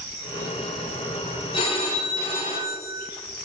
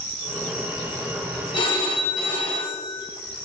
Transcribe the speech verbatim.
(no speech)